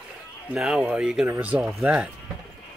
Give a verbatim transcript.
Now how are you going to resolve that?